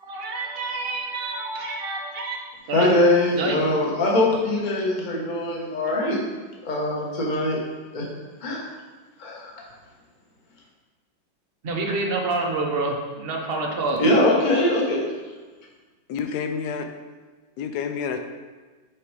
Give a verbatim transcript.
Okay, so I hope you guys are doing alright uh, tonight. No, we agree, no problem, bro, bro. No problem at all. Yeah, okay, okay. You came here, you came here